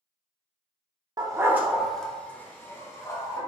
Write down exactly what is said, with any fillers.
(no speech)